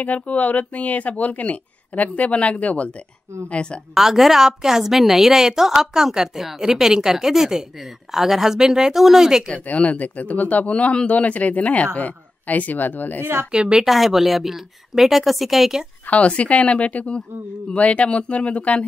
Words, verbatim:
घर को औरत नहीं है ऐसा बोल के नहीं रखते, बना के दो बोलते ऐसा। अगर आपके हस्बैंड नहीं रहे तो आप काम करते, रिपेयरिंग करके देते, अगर हस्बैंड रहे तो उन्होंने देख लेते उन्होंने देख लेते बोलते आप उन्होंने हम दोनों रहे थे ना यहाँ पे, ऐसी बात बोले। फिर आपके बेटा है बोले, अभी बेटा को सिखाए क्या? हाँ सिखाए ना बेटे को, बेटा मुतनूर में दुकान है।